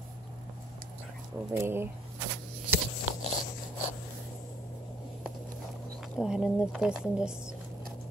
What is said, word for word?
probably go ahead and lift this and just